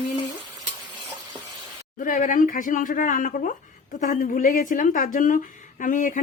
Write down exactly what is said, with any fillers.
নিয়ে নেব। বন্ধুরা এবার আমি খাসির মাংসটা রান্না করব, তো তা ভুলে গেছিলাম, তার জন্য আমি এখানে